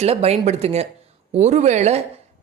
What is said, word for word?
பயன்படுத்துங்க. ஒருவேளை